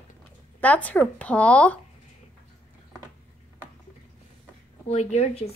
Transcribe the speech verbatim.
That's her paw? Well, you're just